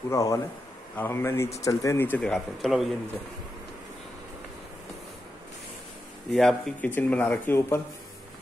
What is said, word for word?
पूरा हॉल है। अब हम मैं नीचे चलते हैं, नीचे दिखाते हैं। चलो भैया नीचे। ये आपकी किचन बना रखी है ऊपर।